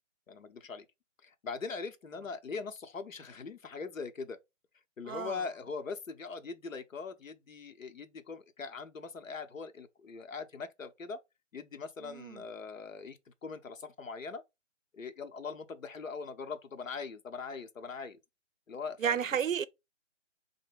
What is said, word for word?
أنا ما اكدبش عليكِ. بعدين عرفت إن أنا ليّا ناس صحابي شغالين في حاجات زي كده، اللي هو آه. هو بس بيقعد يدّي لايكات، يدّي يدّي كوم ك عنده مثلًا قاعد هو ال قاعد في مكتب كده، يدّي مثلًا إمم. يكتب comment على صفحة معيّنة، ي يالّا الله المنتج ده حلو أوي أنا جرّبته، طَب أنا عايز، طَب أنا عايز، طَب أنا عايز، اللي هو ف يعني بس حقيقي